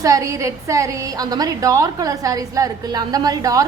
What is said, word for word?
sorry, red sorry, அந்த மாதிரி dark colour சாரீஸ்லாம் இருக்குல்ல, அந்த மாதிரி டார்க்